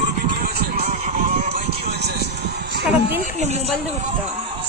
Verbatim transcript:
সারাদিন খালি মোবাইল ধরতে